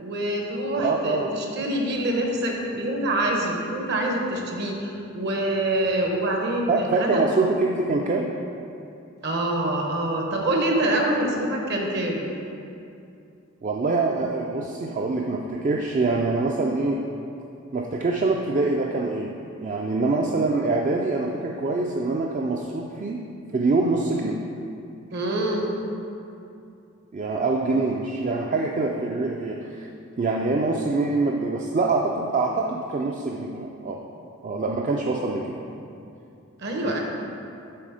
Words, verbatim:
وتروح ت آه. تشتري بيه اللي نِفْسك اللي أنت عايزه، اللي أنت عايزه بتشتريه و وبعدين فا فاكرة الغدا مصروف النت كان كام؟ آه، آه، طَب قُل لي أنت الأول مصروفك كان كام؟ والله أ أ بُصّي هاقول لِك ما افتكرش يعني أنا مثلًا إيه، ما افتكرش أنا ابتدائي ده كان إيه، يعني إنما مثلًا إعدادي أنا فاكر كويس إن أنا كان مصروفي في اليوم نُص جنيه. إمم. يع أو جنيه مش يعني حاجة كده في الر يعني يا إمّا نُص جنيه يا إمّا جنيه، بس لأ أعتقد أعتقد كان نُص جنيه آه، آه، لأ ما كانش وصل لكده. أيوه.